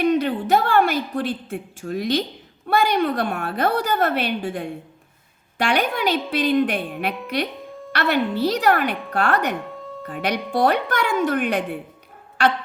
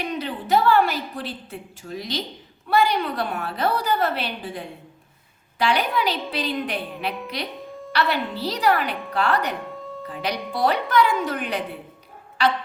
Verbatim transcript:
என்று உதவாமை குறித்து சொல்லி மறைமுகமாக உதவ வேண்டுதல். தலைவனை பிரிந்த எனக்கு அவன் மீதான காதல் கடல் போல் பறந்துள்ளது.